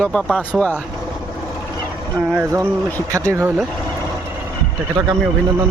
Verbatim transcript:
পৰা পাছ হোৱা এজন শিক্ষাৰ্থীৰ হৈ লৈ তেখেতক আমি অভিনন্দন